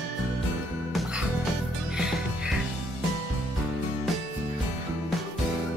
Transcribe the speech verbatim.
(no speech)